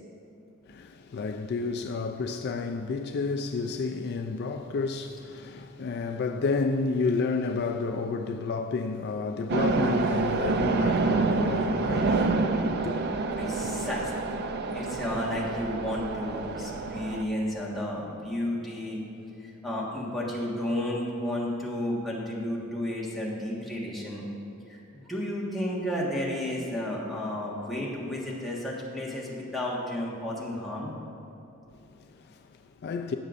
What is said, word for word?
like those uh, pristine beaches you see in Brockers. Uh, but then you learn about the overdeveloping uh, development. Precisely. It's uh, like you want to experience uh, the beauty, uh, but you don't want to contribute to its uh, degradation. Do you think uh, there is uh, a way to visit uh, such places without uh, causing harm? I think